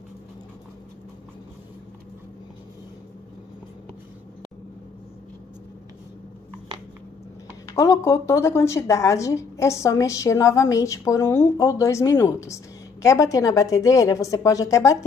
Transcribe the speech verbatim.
Colocou toda a quantidade, é só mexer novamente por um ou dois minutos. Quer bater na batedeira? Você pode até bater